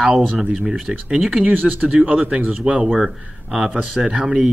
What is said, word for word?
thousand of these meter sticks. And you can use this to do other things as well, where uh, if I said how many